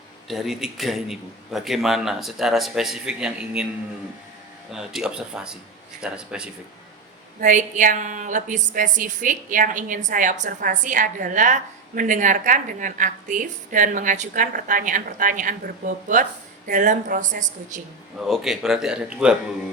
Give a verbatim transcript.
dari tiga ini Bu, bagaimana secara spesifik yang ingin uh, diobservasi secara spesifik? Baik, yang lebih spesifik yang ingin saya observasi adalah mendengarkan dengan aktif dan mengajukan pertanyaan-pertanyaan berbobot dalam proses coaching. Oh, Oke, okay. Berarti ada dua Bu.